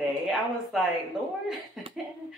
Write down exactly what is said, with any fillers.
I was like, Lord,